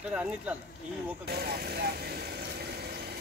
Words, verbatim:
అన్నిట్ల ఈ ఒక